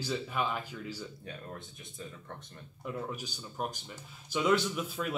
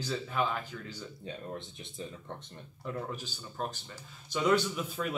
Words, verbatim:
Is it, how accurate is it? Yeah, or is it just an approximate? Or, or just an approximate. So those are the three